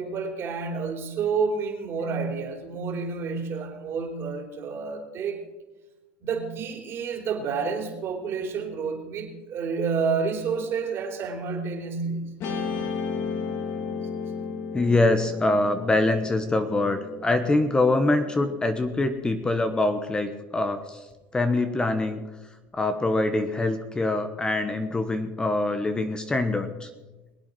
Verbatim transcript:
People can also mean more ideas, more innovation, more culture. They, the key is the balanced population growth with uh, resources and simultaneously. Yes, uh, balance is the word. I think government should educate people about like uh, family planning, uh, providing healthcare, and improving uh, living standards.